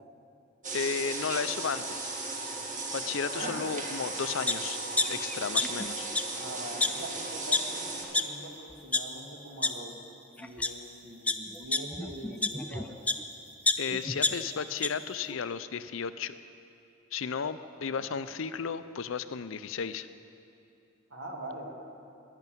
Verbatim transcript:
Eh, no la he hecho antes. Bachillerato solo como dos años extra, más o menos. Eh, si haces bachillerato, sí, a los dieciocho. Si no, y vas a un ciclo, pues vas con dieciséis.